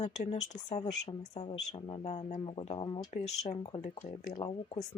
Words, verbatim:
Znači nešto savršeno, savršeno da ne mogu da vam opišem koliko je bila ukusna.